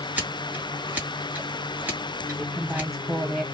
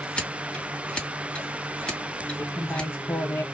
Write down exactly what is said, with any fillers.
Combines for it.